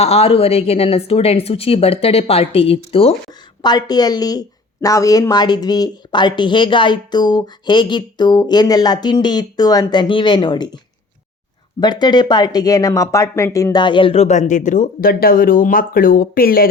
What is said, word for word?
ಆರೂವರೆಗೆ ನನ್ನ student Suchi birthday party ಇತ್ತು. ಪಾರ್ಟಿಯಲ್ಲಿ ನಾವು ಏನು ಮಾಡಿದ್ವಿ, ಪಾರ್ಟಿ ಹೇಗಾಯಿತು, ಹೇಗಿತ್ತು, ಏನೆಲ್ಲ ತಿಂಡಿ ಇತ್ತು ಅಂತ ನೀವೇ ನೋಡಿ. ಬರ್ತ್ಡೇ ಪಾರ್ಟಿಗೆ ನಮ್ಮ ಅಪಾರ್ಟ್ಮೆಂಟಿಂದ ಎಲ್ಲರೂ ಬಂದಿದ್ದರು. ದೊಡ್ಡವರು, ಮಕ್ಕಳು, ಪಿಳ್ಳೆ